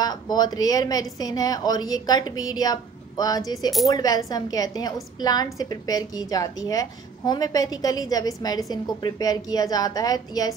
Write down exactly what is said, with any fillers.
बहुत rare medicine है और ये कट बीड या जैसे ओल्ड बैल्सम कहते हैं उस प्लांट से प्रिपेयर की जाती है। होम्योपैथिकली जब इस मेडिसिन को प्रिपेयर किया जाता है या